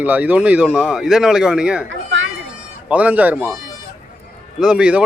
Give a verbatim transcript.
இது ஒன்று இது ஒன்றா இது என்ன விலைக்கு வாங்கினீங்க? பதினஞ்சாயிரமா? இல்லை தம்பி, இதை